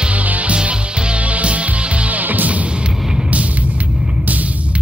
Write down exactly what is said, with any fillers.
(no speech)